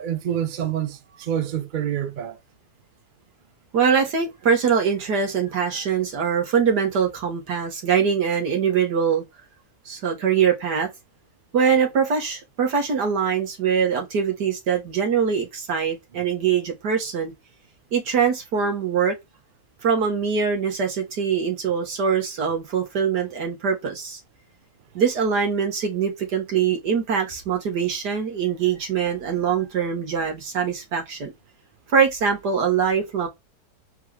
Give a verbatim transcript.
influence someone's choice of career path? Well, I think personal interests and passions are fundamental compass guiding an individual's uh, career path. When a profes- profession aligns with activities that genuinely excite and engage a person, it transforms work from a mere necessity into a source of fulfillment and purpose. This alignment significantly impacts motivation, engagement, and long term job satisfaction. For example, a lifelong